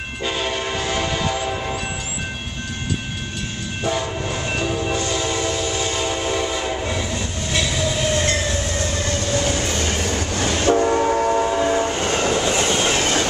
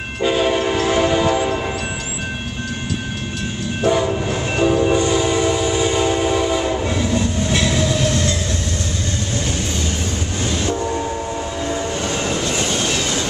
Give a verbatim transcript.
(no speech)